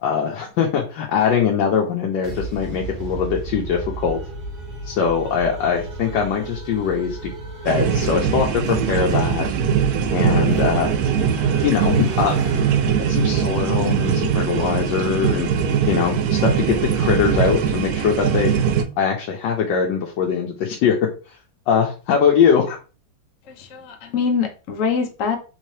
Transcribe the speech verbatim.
Uh, adding another one in there just might make it a little bit too difficult. So I, I think I might just do raised beds. So I still have to prepare that. And, uh, you know, uh, get some soil and some fertilizer, and, you know, stuff to get the critters out to make sure that they, I actually have a garden before the end of the year. Uh, how about you? For sure. I mean, raised bed